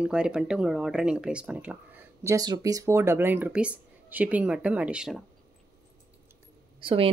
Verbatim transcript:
Enquiry பண்ணிட்டு உங்களோட ஆர்டரை நீங்கள் ப்ளேஸ் பண்ணிக்கலாம். Just rupees four double nine rupees shipping மட்டும் அடிஷ்னலாக. ஸோ